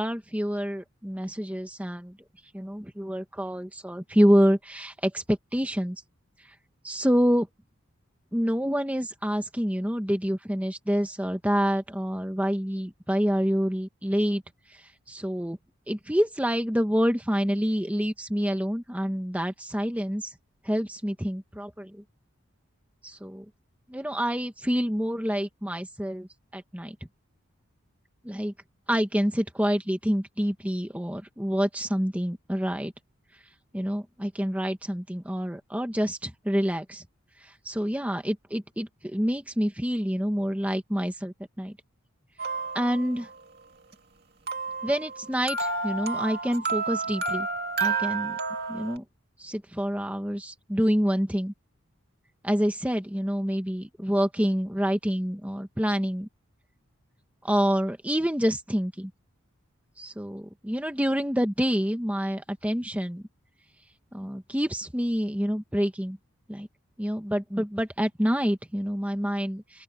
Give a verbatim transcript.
are fewer messages and you know fewer calls or fewer expectations. So no one is asking, you know did you finish this or that, or why why are you l- late. So it feels like the world finally leaves me alone, and that silence helps me think properly. So you know I feel more like myself at night. Like I can sit quietly, think deeply, or watch something, right? You know I can write something, or or just relax. So yeah, it it it f- makes me feel you know more like myself at night. And when it's night, you know I can focus deeply. I can you know sit for hours doing one thing. As I said, you know maybe working, writing, or planning, or even just thinking. So you know during the day my attention uh, keeps me you know breaking, like, you know but but but at night, you know my mind